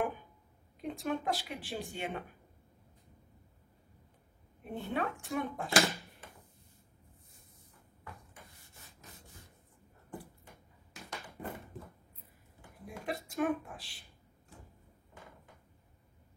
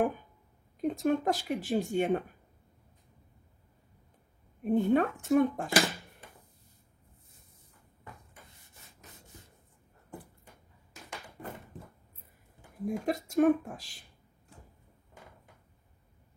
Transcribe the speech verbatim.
كاين ثمنطاش كتجي مزيانه، يعني هنا ثمنطاش. هنا درت ثمنطاش.